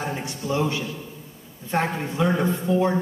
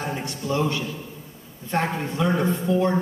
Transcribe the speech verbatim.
an explosion. In fact, we've learned of four